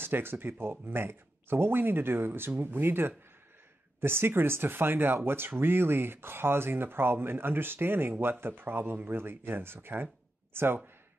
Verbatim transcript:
mistakes that people make. So what we need to do is we need to, the secret is to find out what's really causing the problem and understanding what the problem really is, okay? So